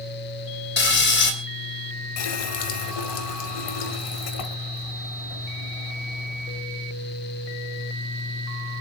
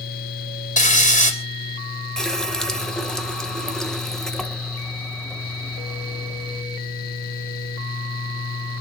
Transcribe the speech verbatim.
(no speech)